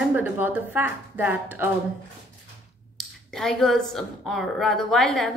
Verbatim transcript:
remembered about the fact that um, tigers, um, or rather wild animals,